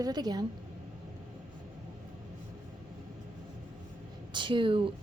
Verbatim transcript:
Did it again. To